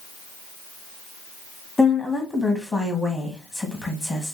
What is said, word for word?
"Then let the bird fly away," said the princess.